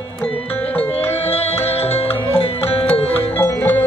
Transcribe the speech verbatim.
(no speech)